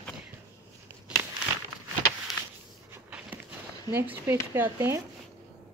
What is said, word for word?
Next page पे आते हैं।